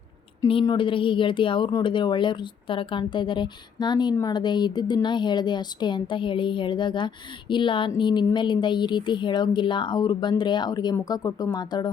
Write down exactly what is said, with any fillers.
ನೀನು ನೋಡಿದರೆ ಹೀಗೆ ಹೇಳ್ತೀಯ, ಅವ್ರು ನೋಡಿದರೆ ಒಳ್ಳೆಯವ್ರ ಥರ ಕಾಣ್ತಾ ಇದ್ದಾರೆ, ನಾನೇನು ಮಾಡಿದೆ, ಇದ್ದಿದ್ದನ್ನು ಹೇಳಿದೆ ಅಷ್ಟೇ ಅಂತ ಹೇಳಿ ಹೇಳಿದಾಗ, ಇಲ್ಲ ನೀನು ಇನ್ಮೇಲಿಂದ ಈ ರೀತಿ ಹೇಳೋಂಗಿಲ್ಲ, ಅವರು ಬಂದರೆ ಅವ್ರಿಗೆ ಮುಖ ಕೊಟ್ಟು ಮಾತಾಡೋ